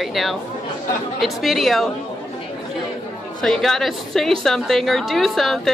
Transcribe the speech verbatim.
Right now, it's video, so you gotta say something or do something.